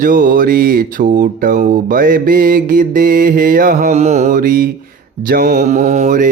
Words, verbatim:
जोरी छूटौ भय बेगी देह यह मोरी जौ मोरे